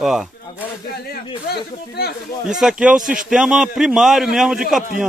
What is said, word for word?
Ó. Isso aqui é o sistema primário mesmo de capina.